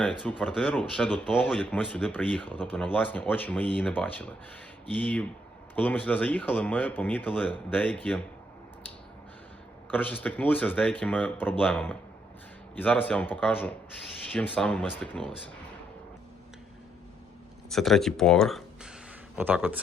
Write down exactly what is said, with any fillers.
Цю квартиру ще до того, як ми сюди приїхали, тобто на власні очі ми її не бачили. І коли ми сюди заїхали, ми помітили деякі, коротше, стикнулися з деякими проблемами. І зараз я вам покажу, з чим саме ми стикнулися. Це третій поверх. Отак от